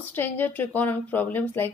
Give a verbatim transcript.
stranger trigonometric problems like